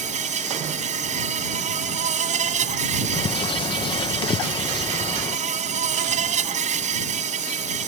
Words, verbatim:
(no speech)